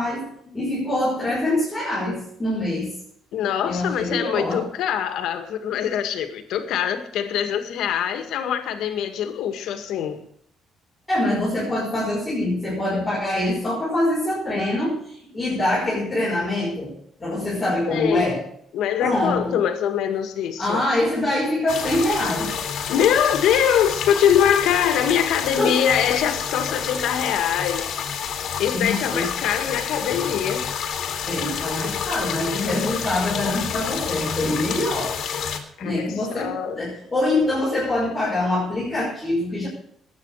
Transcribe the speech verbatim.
e ficou trezentos reais no mês. Nossa, mas é muito caro. Mas eu achei muito caro, porque trezentos reais é uma academia de luxo, assim. É, mas você pode fazer o seguinte, você pode pagar ele só para fazer seu treino e dar aquele treinamento, para você saber como Sim. é. Mas é quanto mais ou menos isso? Ah, esse daí fica cem reais. Meu Deus, continua caro. A minha academia é já são setenta reais. Isso daí tá mais caro na academia. Sim, tá mais caro, mas o resultado é garantido para você, é melhor. Né? Você... Ou então você pode pagar um aplicativo que já